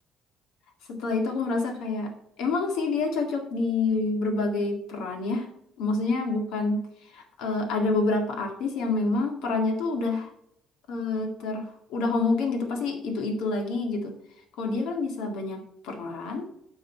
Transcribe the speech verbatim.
Setelah itu aku merasa kayak, emang sih dia cocok di berbagai peran ya. Maksudnya bukan, eee, ada beberapa artis yang memang perannya tuh udah, eee, ter udah homogen gitu, pasti itu-itu lagi gitu. Kalau dia kan bisa banyak peran